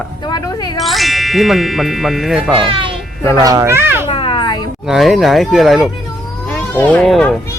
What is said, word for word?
จะมาดูสิจอยนี่มันมันมันนี่เปล่าละลายละลายไหนไหนคืออะไรลูกโอ้